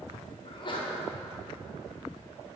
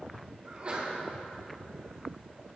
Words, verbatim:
(no speech)